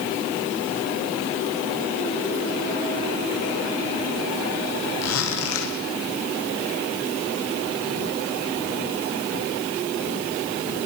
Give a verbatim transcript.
(no speech)